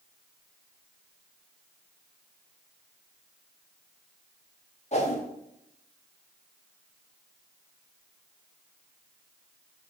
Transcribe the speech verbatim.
(no speech)